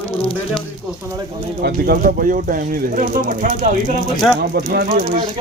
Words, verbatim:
ਅੱਜ ਕੱਲ ਤਾਂ ਬਾਈ ਉਹ ਟਾਈਮ ਨਹੀਂ ਰਿਹਾ। ਅੱਛਾ ਹਾਂ ਬੱਤੀਆਂ ਦੀ